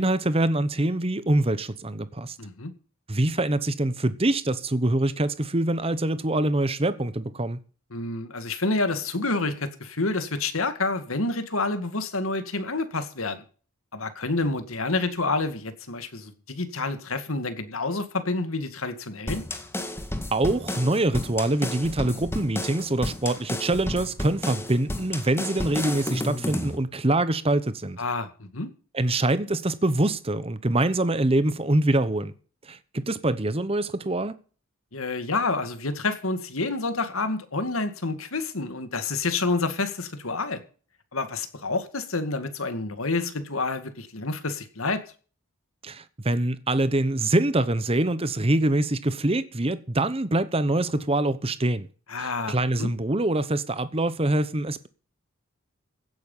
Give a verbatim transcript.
Inhalte werden an Themen wie Umweltschutz angepasst. Mhm. Wie verändert sich denn für dich das Zugehörigkeitsgefühl, wenn alte Rituale neue Schwerpunkte bekommen? Hm, also ich finde ja, das Zugehörigkeitsgefühl, das wird stärker, wenn Rituale bewusst an neue Themen angepasst werden. Aber können denn moderne Rituale, wie jetzt zum Beispiel so digitale Treffen, denn genauso verbinden wie die traditionellen? Auch neue Rituale wie digitale Gruppenmeetings oder sportliche Challenges können verbinden, wenn sie denn regelmäßig stattfinden und klar gestaltet sind. Ah, mhm. Entscheidend ist das bewusste und gemeinsame Erleben und Wiederholen. Gibt es bei dir so ein neues Ritual? Äh, ja, also wir treffen uns jeden Sonntagabend online zum Quizzen und das ist jetzt schon unser festes Ritual. Aber was braucht es denn, damit so ein neues Ritual wirklich langfristig bleibt? Wenn alle den Sinn darin sehen und es regelmäßig gepflegt wird, dann bleibt ein neues Ritual auch bestehen. Ah, Kleine mhm. Symbole oder feste Abläufe helfen, es